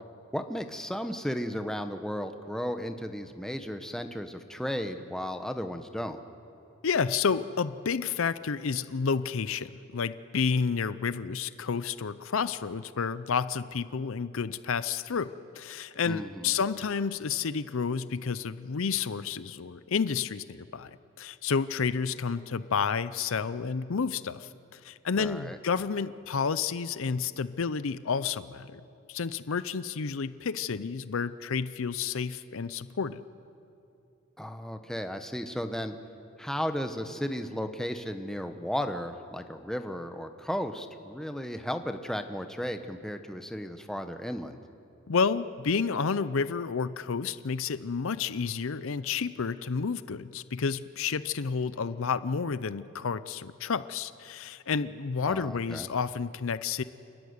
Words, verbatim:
What makes some cities around the world grow into these major centers of trade while other ones don't? Yeah, so a big factor is location, like being near rivers, coast, or crossroads where lots of people and goods pass through. And Hmm. sometimes a city grows because of resources or industries nearby. So traders come to buy, sell, and move stuff. And then Right. government policies and stability also matter, since merchants usually pick cities where trade feels safe and supported. Okay, I see. So then, how does a city's location near water, like a river or coast, really help it attract more trade compared to a city that's farther inland? Well, being on a river or coast makes it much easier and cheaper to move goods because ships can hold a lot more than carts or trucks. And Oh, okay. waterways often connect cities